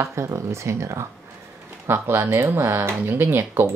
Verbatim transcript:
rồi xem cho rõ. Hoặc là nếu mà những cái nhạc cụ